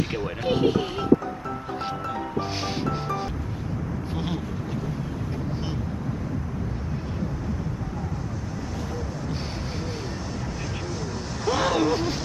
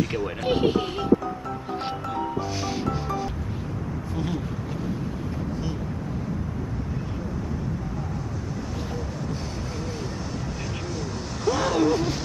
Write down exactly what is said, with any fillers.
Sí, qué bueno.